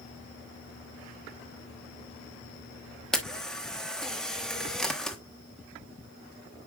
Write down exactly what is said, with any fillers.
(no speech)